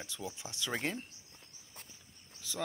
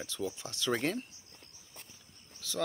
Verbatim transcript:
Let's work faster again. So